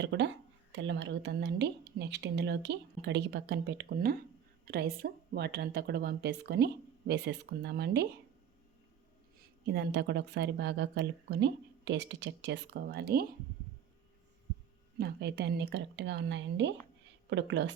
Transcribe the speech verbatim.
కూడా తెల్ల మరుగుతుందండి. నెక్స్ట్ ఇందులోకి కడిగి పక్కన పెట్టుకున్న రైస్ వాటర్ అంతా కూడా వంపేసుకొని వేసేసుకుందామండి. ఇదంతా కూడా ఒకసారి బాగా కలుపుకొని టేస్ట్ చెక్ చేసుకోవాలి. నాకైతే అన్నీ కరెక్ట్గా ఉన్నాయండి. ఇప్పుడు క్లోజ్